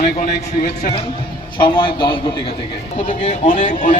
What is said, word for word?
অনেক অনেক শুভেচ্ছা। সময় দশ ঘটিকা থেকে থেকে অনেক অনেক